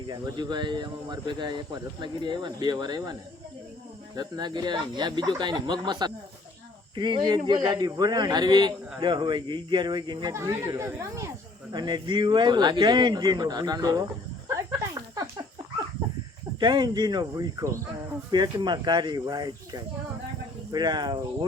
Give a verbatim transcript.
વજુભાઈ અમારા ભેગા એકવાર રત્નાગીરી આવ્યા ને બે વાર આવ્યા ને રત્નાગીરી ત્યાં બીજું કાંઈ નહીં મગ મસાલા ત્રીસ જે ગાડી ભરાણી દસ વાગે અગિયાર વાગે ને નીકળો અને દીવ આવ્યો ત્રણ દીનો ભૂખો ત્રણ દીનો ભૂખો પેટમાં કારી વાઈટ કાંઈ પેલા